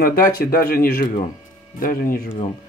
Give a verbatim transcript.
На даче даже не живем. Даже не живем.